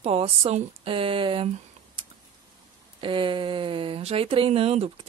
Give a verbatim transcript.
possam é, é, já ir treinando, porque